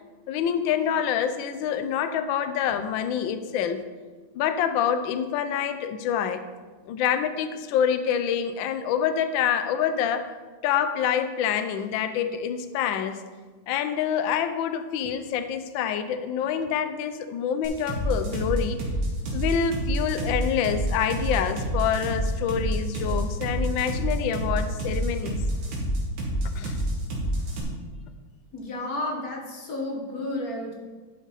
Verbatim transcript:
Winning ten dollars is uh, not about the money itself, but about infinite joy, dramatic storytelling, and over the, ta- over the top life planning that it inspires. And uh, I would feel satisfied knowing that this moment of uh, glory will fuel endless ideas for uh, stories, jokes, and imaginary awards ceremonies. Yeah, that's so good. I would